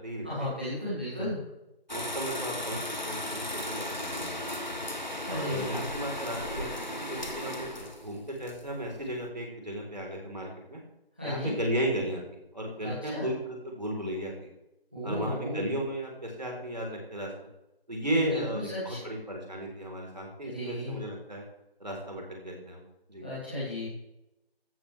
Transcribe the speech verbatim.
जी। हाँ, हाँ, बिल्कुल, बिल्कुल। कभी तो आप कौन-सी फ़िल्म देखते थे जब टीवी नहीं था? अरे और वाह! आपकी बात रात के एक सुबह के घूमते-टहलते हम ऐसी जगह पे एक जगह पे आ गए थे मार्केट में, हाँ जहाँ पे जी। गलियाँ ही गलियाँ थी और गलियाँ अच्छा। पूरी तरह से भूल-भुलैया थी और वहाँ ओह! पे ओह! गलियों में अब कैसे आदमी याद रखे रास्ते? तो ये अ, बिल्कुल एक बहुत सच। बड़ी परेशानी थी हमारे सामने, इसी वजह से अरे! मुझे लगता है रास्ता भटक गए थे हम। जी। अच्छा जी।